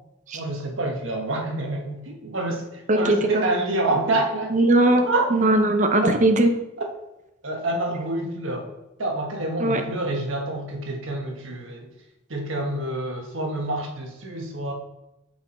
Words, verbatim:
Moi, je serais pas avec lui, moi. Moi, je serais, moi, Ok, je t'es serais pas. un lion. Non, non, non, non, entre les deux. Euh, un argot, une fleur. Car moi, carrément, une Ouais. fleur et je vais attendre que quelqu'un me tue. Quelqu'un me, soit me marche dessus, soit.